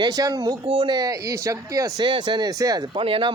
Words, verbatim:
patient મૂકવું ને એ શક્ય છે ને છે જ, પણ એના